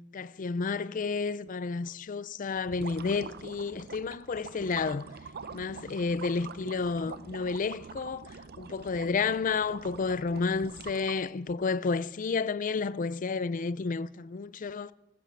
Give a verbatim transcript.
García Márquez, Vargas Llosa, Benedetti. Estoy más por ese lado, más eh, del estilo novelesco, un poco de drama, un poco de romance, un poco de poesía también. La poesía de Benedetti me gusta mucho.